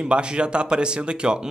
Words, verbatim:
Embaixo já está aparecendo aqui, ó,